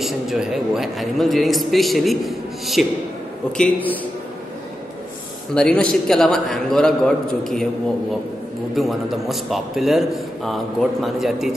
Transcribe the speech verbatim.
जो है वो है animal rearing, specially ship. Okay, Merino ship के अलावा एंगोरा गॉट जो कि है वो वो वो भी one of the most popular got मानी जाती है।